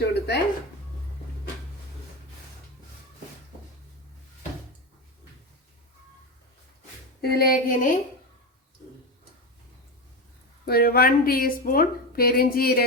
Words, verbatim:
കൊടുത്തേ. ഇതിലേക്ക് ഇനി ഒരു വൺ ടീസ്പൂൺ പെരുംജീരകം